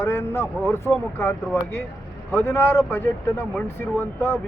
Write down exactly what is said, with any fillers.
ಹೊರೆಯನ್ನು ಹೊರಿಸುವ ಮುಖಾಂತರವಾಗಿ ಹದಿನಾರು ಬಜೆಟನ್ನು ಮಂಡಿಸಿರುವಂಥ